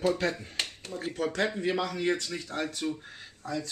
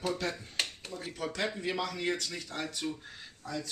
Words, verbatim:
Polpetten. Die Polpetten, wir machen jetzt nicht allzu, allzu